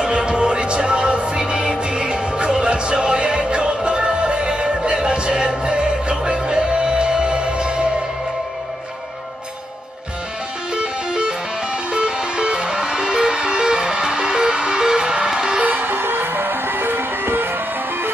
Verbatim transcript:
Amori già finiti, con la gioia e col dolore della gente come me.